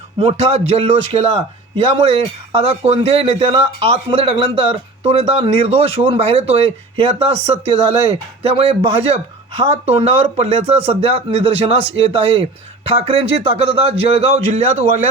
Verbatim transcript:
मोठा जल्लोष केला। यामुळे आता कोणत्याही नेत्याला आतमध्ये टाकल्यानंतर तो नेता निर्दोष होऊन बाहेर येतोय हे आता सत्य झालं आहे। त्यामुळे भाजप हा तोंडावर पडल्याचं सध्या निदर्शनास येत आहे। ठाकरेंची ताकद आता जळगाव जिल्ह्यात वाढल्या